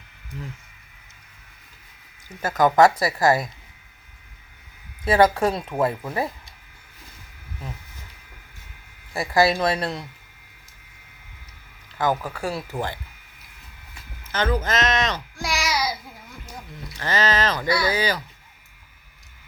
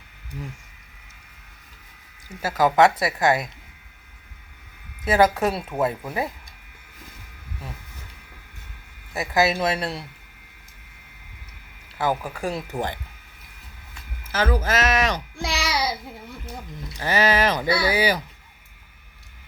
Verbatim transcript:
แต่ข้าวผัดใส่ไข่ที่เราครึ่งถ้วยพุ่นเด้ใส่ไข่หน่วยหนึ่งข้าวก็ครึ่งถ้วยเอาลูกอ้าวแม่อ้าวเร็วๆ